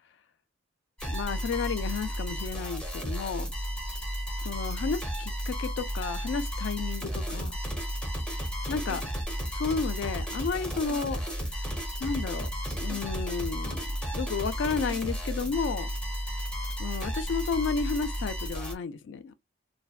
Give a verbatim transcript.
まあ、それなりに話すかもしれないんですけども、その話すきっかけとか、話すタイミングとか、なんかそういうので、あまりその、なんだろう、うーん、よくわからないんですけども、うん、私もそんなに話すタイプではないんですね。